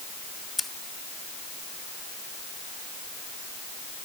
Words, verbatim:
(no speech)